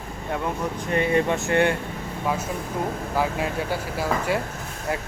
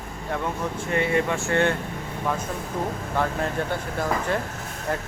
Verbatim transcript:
এবং হচ্ছে এই পাশে ভার্সন টু ডার্ক নাইট যেটা সেটা হচ্ছে এক